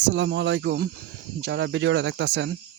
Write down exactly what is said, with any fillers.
আসসালামু আলাইকুম। যারা ভিডিওটা দেখতেছেন